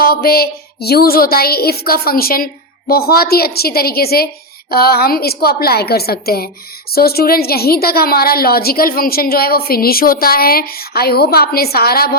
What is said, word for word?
पे यूज़ होता है ये इफ़ का फंक्शन, बहुत ही अच्छी तरीके से आ, हम इसको अप्लाई कर सकते हैं। सो स्टूडेंट्स, यहीं तक हमारा लॉजिकल फंक्शन जो है वो फिनिश होता है। आई होप आपने सारा